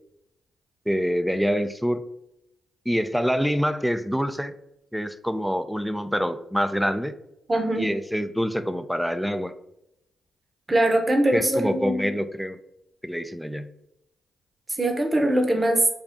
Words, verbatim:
de, de allá del sur. Y está la lima, que es dulce, que es como un limón, pero más grande. Ajá. Y ese es dulce como para el agua, Claro, acá en que Perú es como son, pomelo, creo, que le dicen allá. sí, acá en Perú lo que más